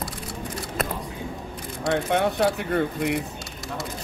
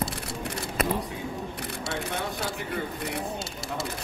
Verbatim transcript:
All right, final shot to group, please.